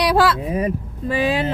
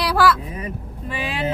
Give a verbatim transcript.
พ่อแมน